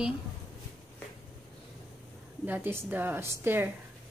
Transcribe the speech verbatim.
That is the stair